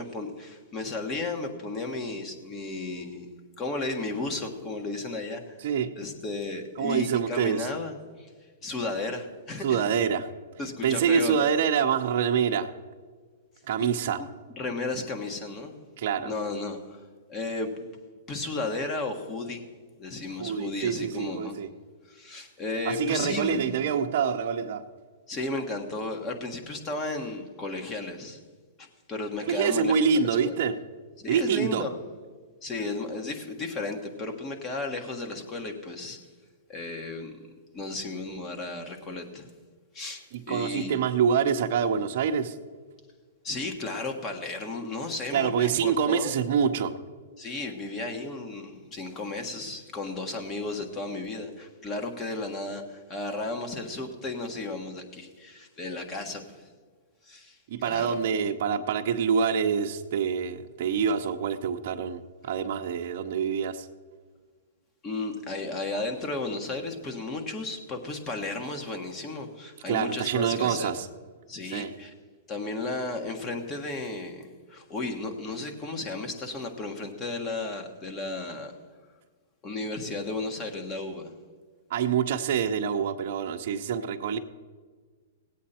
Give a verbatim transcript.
me salía, me ponía mis, mi, ¿cómo le dicen? Mi buzo, como le dicen allá. Sí. Este, ¿Cómo y, dicen y caminaba. Sudadera. Sudadera. Pensé feo, que sudadera era más remera. Camisa. Remera es camisa, ¿no? Claro. No, no. Eh, pues sudadera o hoodie, decimos hoodie, hoodie sí, así sí, como... Sí, sí. Eh, así que pues Recoleta, sí, ¿y te había gustado Recoleta? Sí, me encantó. Al principio estaba en colegiales, pero me quedaba... Es muy lindo, ¿viste? Sí, es lindo. lindo. Sí, es, es dif diferente, pero pues me quedaba lejos de la escuela y pues eh, nos decidimos mudar a Recoleta. ¿Y conociste y... más lugares acá de Buenos Aires? Sí, claro, Palermo, no sé. Claro, porque cinco meses es mucho. Sí, viví ahí un, cinco meses con dos amigos de toda mi vida. Claro que de la nada agarrábamos el subte y nos íbamos de aquí, de la casa. ¿Y para dónde, para, para qué lugares te, te ibas o cuáles te gustaron, además de dónde vivías? Mm, ahí adentro de Buenos Aires, pues muchos, pues Palermo es buenísimo. Hay claro, muchas está lleno de cosas. Sí. sí. También la, enfrente de, uy, no, no sé cómo se llama esta zona, pero enfrente de la, de la Universidad de Buenos Aires, la U B A. Hay muchas sedes de la U B A, pero si dicen Recoleta.